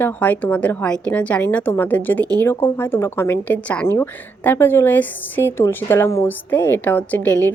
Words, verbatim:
অনেকটা হয়, তোমাদের হয় কিনা জানি না। তোমাদের যদি এইরকম হয় তোমরা কমেন্টে জানিও। তারপর চলে এসেছি তুলসীতলা মুছতে। এটা হচ্ছে ডেলি